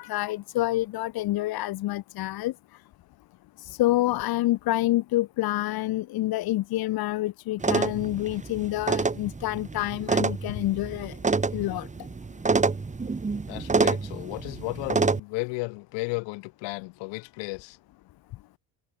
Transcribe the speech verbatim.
tired, so I did not enjoy as much as. So I am trying to plan in the easier manner which we can reach in the instant time and we can enjoy it a lot. That's great. So what is what were where we are where you are going to plan for which place?